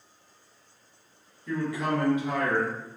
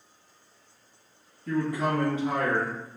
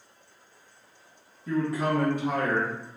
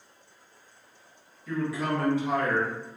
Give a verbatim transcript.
He would come in tired,